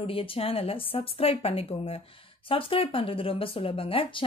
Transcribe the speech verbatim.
நம்மளுடைய சேனலை சப்ஸ்கிரைப் பண்ணிக்கோங்க. சப்ஸ்கிரைப் பண்றது ரொம்ப சுலபங்க.